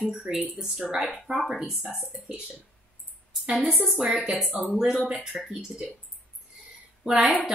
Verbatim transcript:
and create this derived property specification. And this is where it gets a little bit tricky to do. What I have done